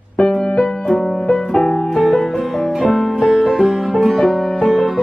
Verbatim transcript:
(no speech)